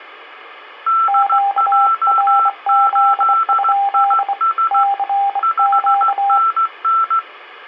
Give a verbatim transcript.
(no speech)